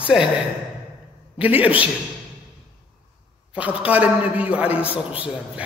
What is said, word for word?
سهلة. قال لي أبشر. فقد قال النبي عليه الصلاة والسلام